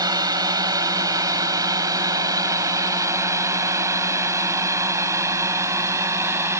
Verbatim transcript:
(no speech)